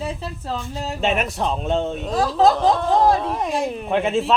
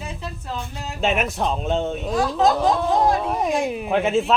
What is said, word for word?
ได้ทั้งสองเลยได้ทั้งสองเลยโอ้โหดีใจคอยกันดีฟ้า